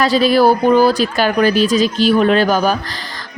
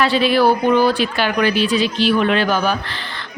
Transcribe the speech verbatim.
হাসি দেখে ও পুরো চিৎকার করে দিয়েছে যে কি হলো রে বাবা।